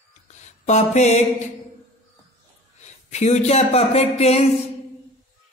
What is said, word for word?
perfect, future perfect tense,